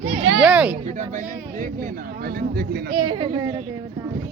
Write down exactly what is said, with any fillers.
जय। बेटा बैलेंस देख लेना, बैलेंस देख लेना।